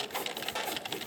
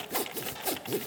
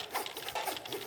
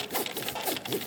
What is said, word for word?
(no speech)